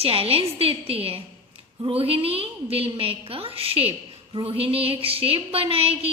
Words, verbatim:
Challenge देती है। Rohini will make a shape, Rohini एक शेप बनाएगी।